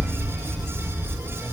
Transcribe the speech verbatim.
(no speech)